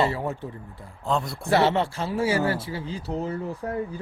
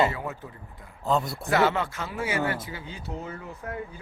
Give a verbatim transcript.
영월돌입니다. 아, 그래서 그거... 아마 강릉에는 어. 지금 이 돌로 쌓일